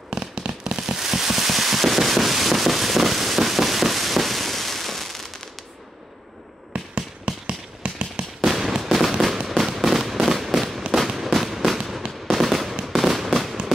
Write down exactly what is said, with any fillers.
(no speech)